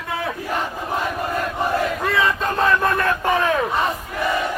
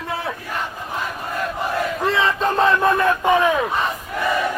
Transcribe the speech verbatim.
তোমায় মনে পড়ে